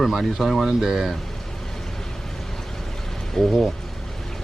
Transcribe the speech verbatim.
많이 사용하는데 오 호